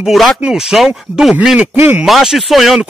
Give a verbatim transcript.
buraco no chão, dormindo com um macho e sonhando com